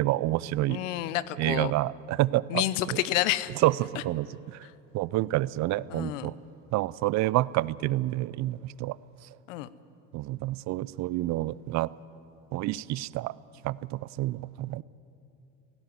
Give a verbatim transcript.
ば面白いうん、なんか映画こがう、民族的なね。そうそうそうそうなんですよ。もう文化ですよね、う本当。ん。だからそればっか見てるんで、インドの人は。うん。そうそう、だからそう、そういうのが、を意識した企画とかそういうのを考え